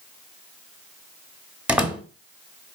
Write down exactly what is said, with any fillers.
(no speech)